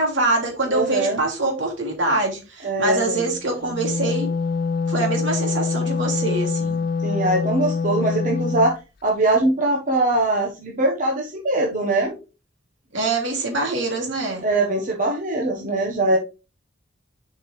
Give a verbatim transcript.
travada, quando eu uhum. vejo, passou a oportunidade. É. Mas às vezes que eu conversei, foi a mesma sensação de você, assim. Sim, é tão gostoso, mas você tem que usar a viagem para se libertar desse medo, né? É, vencer barreiras, né? É, vencer barreiras, né? Já é